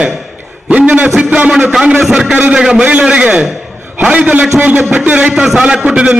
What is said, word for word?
ಹಿಂದಿನ ಸಿದ್ದರಾಮಯ್ಯ ಕಾಂಗ್ರೆಸ್ ಸರ್ಕಾರದಾಗ ಮಹಿಳೆಯರಿಗೆ ಐದು ಲಕ್ಷವರೆಗೂ ಬಡ್ಡಿ ರಹಿತ ಸಾಲ ಕೊಟ್ಟಿದೆ.